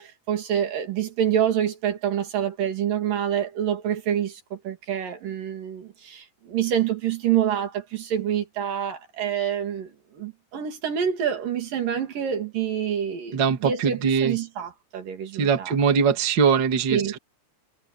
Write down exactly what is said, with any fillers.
forse, ehm, dispendioso rispetto a una sala pesi normale, lo preferisco perché, mhmm, mi sento più stimolata, più seguita, ehm, mhmm, onestamente mi sembra anche di Dà un di po' più essere più di soddisfatta dei ti dà più risultati. motivazione, dici di Sì. esse